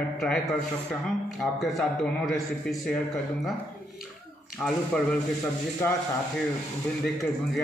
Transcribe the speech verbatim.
Try कर सकते हैं। आपके साथ दोनों रेसिपी शेयर कर दूंगा, आलू परवल की सब्जी का, साथ ही भिंडी के भुजिया